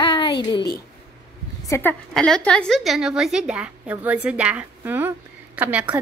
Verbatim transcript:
Ai, Lili. Você tá... Ela, eu tô ajudando, eu vou ajudar. Eu vou ajudar. Hum? Com a minha